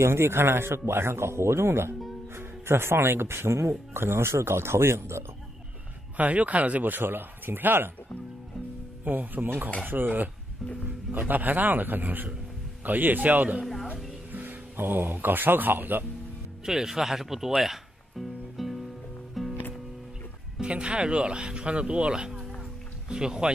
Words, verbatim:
营地看来是晚上搞活动的，这放了一个屏幕，可能是搞投影的。哎，又看到这部车了，挺漂亮的。哦，这门口是搞大排档的，可能是搞夜宵的。哦，搞烧烤的。这里车还是不多呀。天太热了，穿得多了，所以换。